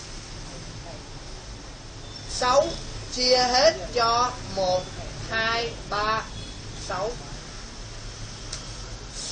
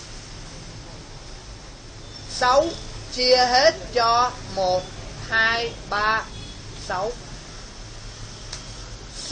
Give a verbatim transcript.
sáu chia hết cho một, hai, ba, sáu.